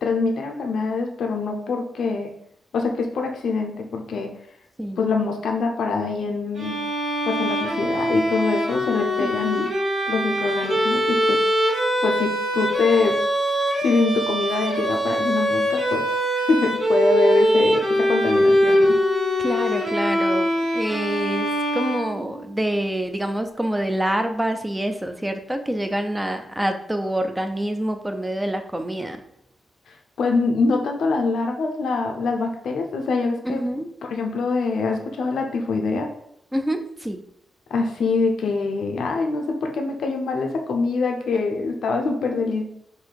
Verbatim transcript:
transmiten enfermedades, pero no porque, o sea, que es por accidente, porque Sí. pues la mosca anda parada ahí en, pues en la sociedad y todo eso, se le pegan los microorganismos y pues, pues si tú te, si en tu comida llega a pararse una mosca, pues puede haber ese, esa contaminación, ¿no? Claro, claro. Es como de, digamos, como de larvas y eso, ¿cierto? Que llegan a, a tu organismo por medio de la comida. Pues no tanto las larvas, la- las bacterias, o sea, ya ves que, Ujú, por ejemplo, de- ¿has escuchado de la tifoidea? ujú, sí. Así de que, ay, no sé por qué me cayó mal esa comida que estaba súper deliciosa.